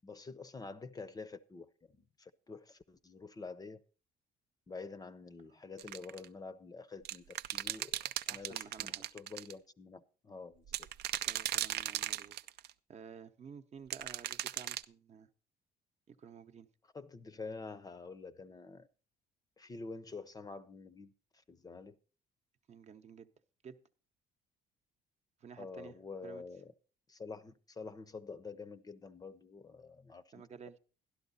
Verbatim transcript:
بصيت أصلا على الدكة هتلاقي فتوح، يعني فتوح في الظروف العادية بعيدا عن الحاجات اللي بره الملعب اللي أخدت من تركيزه. أنا أحسن بشوف إن محمد هاني. فتوح برضه أحسن منها. اه بالظبط. آه كلام مظبوط. آه مين اتنين بقى للدفاع ممكن آه، يكونوا موجودين؟ خط الدفاع هقول لك أنا في الونش وحسام عبد المجيد في الزمالك. اتنين جامدين جدا جدا. وفي الناحية اه التانية بيراميدز وصلاح صلاح مصدق ده جامد جدا برضه. آه معرفش لما انت جلال